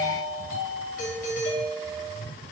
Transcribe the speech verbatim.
(no speech)